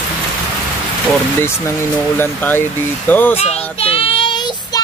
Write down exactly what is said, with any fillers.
four days nang inuulan tayo dito sa atin.